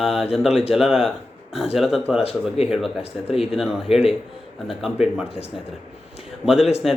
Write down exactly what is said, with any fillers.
ಜನರಲ್ಲಿ ಜಲ ಜಲತತ್ವ ರಾಶಿಗಳ ಬಗ್ಗೆ ಹೇಳಬೇಕಾಗಿ ಸ್ನೇಹಿತರೆ ಈ ದಿನ ನಾನು ಹೇಳಿ ಅದನ್ನು ಕಂಪ್ಲೀಟ್ ಮಾಡ್ತೇನೆ ಸ್ನೇಹಿತರೆ. ಮೊದಲೇ ಸ್ನೇಹಿತರೆ